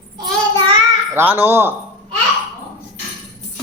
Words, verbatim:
రాను.